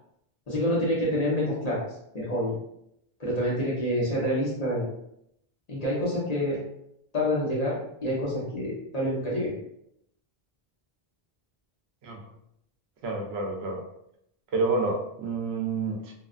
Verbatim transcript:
Así que uno tiene que tener metas claras, es obvio, pero también tiene que ser realista en, en que hay cosas que tardan en llegar y hay cosas que tal vez nunca lleguen. Claro, claro, claro, claro. Pero bueno, mm,